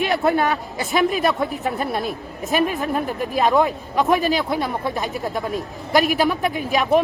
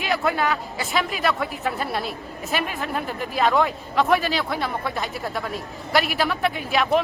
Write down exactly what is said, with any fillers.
ꯑꯩꯈꯣꯏꯅ ꯑꯦꯁꯦꯝꯕ꯭ꯂꯤꯗ ꯑꯩꯈꯣꯏꯗꯤ ꯆꯪꯁꯟꯒꯅꯤ ꯑꯦꯁꯦꯝꯕ꯭ꯂꯤ ꯆꯪꯁꯟꯗ꯭ꯔꯗꯤ ꯌꯥꯔꯣꯏ ꯃꯈꯣꯏꯗꯅꯤ ꯑꯩꯈꯣꯏꯅ ꯃꯈꯣꯏꯗ ꯍꯥꯏꯖꯒꯗꯕꯅꯤ ꯀꯔꯤꯒꯤꯗꯃꯛꯇ ꯏꯟꯗꯤꯌꯥ